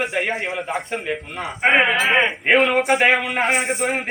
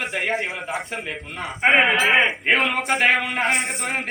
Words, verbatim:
దయ ఎవరి దాక్ష్యం లేకున్నా దేవుని ఒక దయ ఉన్నా